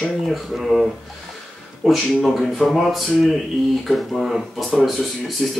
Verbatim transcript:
Очень много информации, и как бы постараюсь все систематизировать.